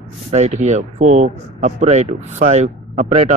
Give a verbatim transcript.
right here, four, upright, five, upright